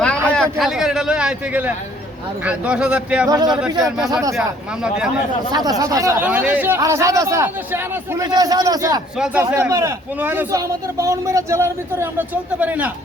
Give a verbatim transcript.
খালি গাড়িটা লই আইতে গেলে দশ হাজার টাকা মামলা আমাদের বাউন্ন জেলার ভিতরে আমরা চলতে পারি না।